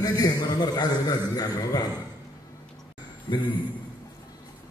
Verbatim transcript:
ناديهم مرة مرت على النادي نعمل مع بعض من